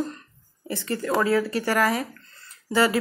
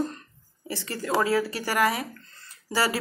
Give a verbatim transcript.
इसकी ऑडियो की तरह है। द